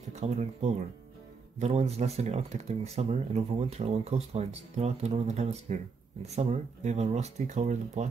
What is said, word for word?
the common plover. Bedouins nest in the Arctic during the summer and overwinter along coastlines throughout the northern hemisphere. In the summer, they have a rusty-colored black